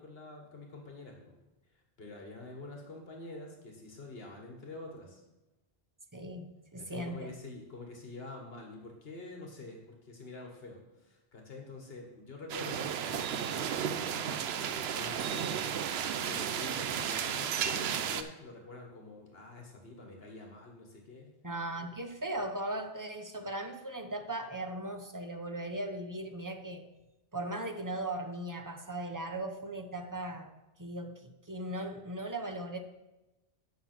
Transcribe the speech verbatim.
con, la, con mi compañera, pero había algunas compañeras que sí se odiaban entre otras. Sí, se Es como que siente. se, como que se llevaban mal. ¿Y por qué? No sé, porque se miraron feo. ¿Cachai? Entonces, yo recuerdo lo recuerdan como, ah, esa tipa me caía mal, no sé qué. Ah, qué feo acordarte de eso. Para mí fue una etapa hermosa y la volvería a vivir. Mira que por más de que no dormía, pasaba de largo, fue una etapa que digo que, que no, no la valoré